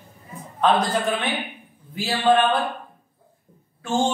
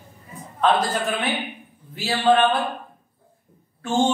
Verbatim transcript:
अर्ध चक्र में Vm बराबर टू